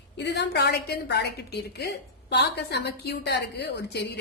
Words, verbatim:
இதுதான் ப்ராடக்ட். இந்த ப்ராடக்ட் இப்படி இருக்கு, பார்க்க செம கியூட்டா இருக்கு. ஒரு செடி